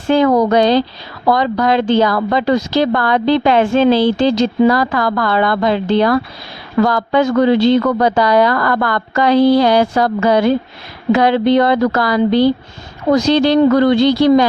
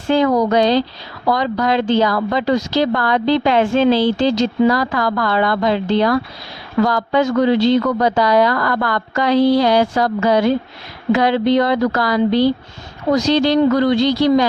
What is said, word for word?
से हो गए और भर दिया, बट उसके बाद भी पैसे नहीं थे, जितना था भाड़ा भर दिया। वापस गुरुजी को बताया, अब आपका ही है सब, घर घर भी और दुकान भी। उसी दिन गुरुजी की